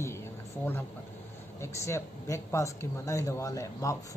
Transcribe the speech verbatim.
फोल हम accept back पास की मनाई वाले मार्क